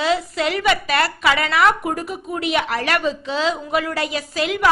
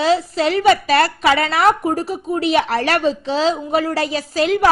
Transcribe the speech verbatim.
செல்வத்தை கடனா கொடுக்கக்கூடிய அளவுக்கு உங்களுடைய செல்வம்